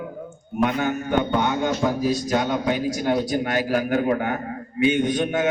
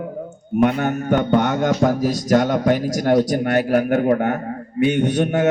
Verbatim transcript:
మనంత బాగా పనిచేసి చాలా పైనుంచి వచ్చిన నాయకులందరూ కూడా మీ హుజూర్ నగర్